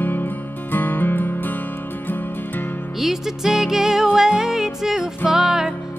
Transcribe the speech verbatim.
Used to take it way too far,